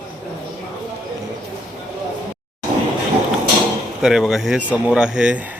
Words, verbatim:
तर हे बघा, हे समोर आहे